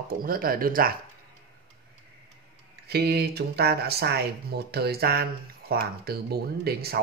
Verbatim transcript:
cũng rất là đơn giản. Khi chúng ta đã xài một thời gian khoảng từ bốn đến sáu